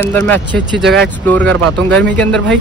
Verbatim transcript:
अंदर मैं अच्छी अच्छी जगह एक्सप्लोर कर पाता हूँ। गर्मी के अंदर भाई